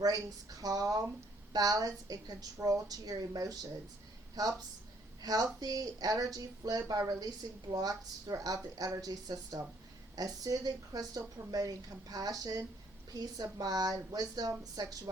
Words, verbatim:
brings calm, balance, and control to your emotions. Helps healthy energy flow by releasing blocks throughout the energy system. A soothing crystal promoting compassion, peace of mind, wisdom, sexuality,